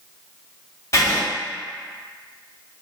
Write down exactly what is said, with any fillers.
(no speech)